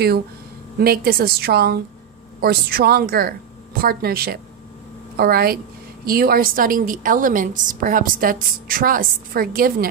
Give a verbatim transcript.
to make this a strong or stronger partnership. All right? You are studying the elements. Perhaps that's trust, forgiveness.